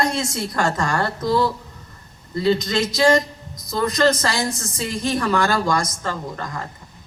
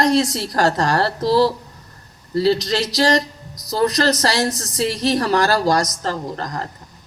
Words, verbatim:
ही सीखा था, तो लिटरेचर सोशल साइंस से ही हमारा वास्ता हो रहा था।